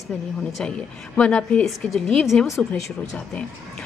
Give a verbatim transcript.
में नहीं होने चाहिए, वरना फिर इसके जो लीव्स हैं वो सूखने शुरू हो जाते हैं।